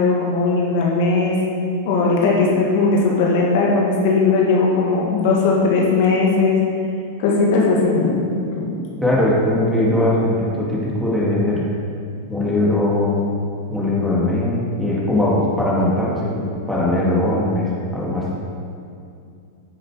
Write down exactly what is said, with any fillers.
como un libro al mes, o ahorita que estoy como que súper lenta con este libro, llevo como dos o tres meses, cositas así. Claro, y como que lo hacen esto típico de leer un libro, un libro al mes, y es como para aguantarse, para leerlo al mes, algo así.